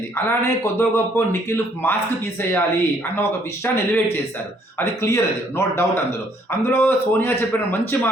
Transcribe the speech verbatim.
అలానే కొద్ది గొప్ప నిఖిల్ మాస్క్ తీసేయాలి అన్న ఒక విషయాన్ని ఎలివేట్ చేశారు. అది క్లియర్, అది నో డౌట్. అందులో అందులో సోనియా చెప్పిన మంచి